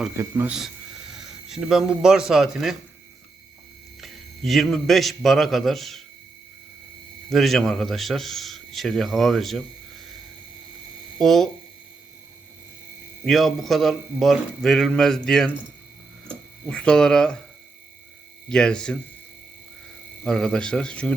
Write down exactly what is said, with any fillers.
Fark etmez. Şimdi ben bu bar saatini yirmi beş bara kadar vereceğim arkadaşlar. İçeriye hava vereceğim. O ya bu kadar bar verilmez diyen ustalara gelsin arkadaşlar. Çünkü